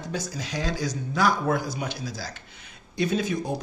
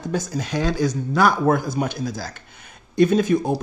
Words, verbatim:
This in hand is not worth as much in the deck. Even if you open